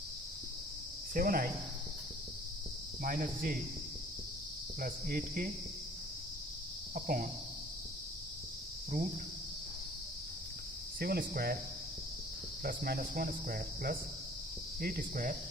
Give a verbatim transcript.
seven आई minus जे plus eight के upon root seven square plus minus one square plus eight square